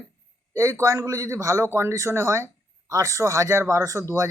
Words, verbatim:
এই কয়েনগুলি যদি ভালো কন্ডিশনে হয় আটশো, হাজার, বারোশো, দু হাজার